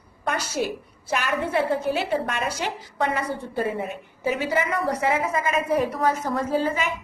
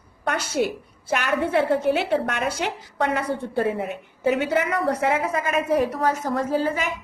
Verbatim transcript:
पाचशे चार अर्धे जर का केले तर बाराशे पन्नासच उत्तर येणार आहे. तर मित्रांनो घसारा कसा काढायचा हे तुम्हाला समजलेलंच आहे.